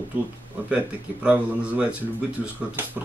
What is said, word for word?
Тут, опять-таки, правило называется любительского автоспорта.